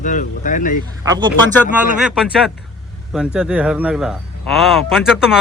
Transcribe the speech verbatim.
बताया नहीं आपको। पंचायत मालूम है? पंचायत पंचायत है हरनगरा। हाँ पंचायत तो